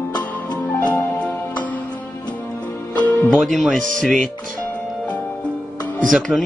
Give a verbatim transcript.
Bodimo je svet. Zakloni